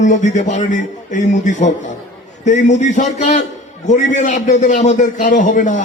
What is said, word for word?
মূল্য দিতে পারেনি এই মোদী সরকার। এই মোদী সরকার গরিবের আপনাদের আমাদের কারো হবে না।